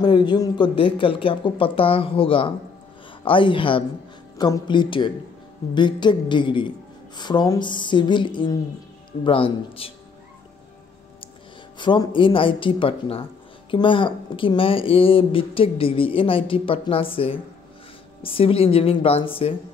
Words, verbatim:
मेरे रिज्यूम को देख करके आपको पता होगा I have completed BTech degree from civil in branch from N I T Patna, कि मैं कि मैं ये BTech degree N I T Patna से सिविल इंजीनियरिंग ब्रांच से